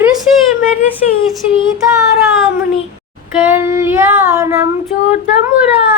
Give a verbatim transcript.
మెరిసి మెరిసి సీతారాముని కళ్యాణం చూద్దామురా.